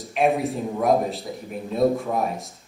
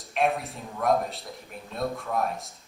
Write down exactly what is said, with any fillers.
everything rubbish that he may know Christ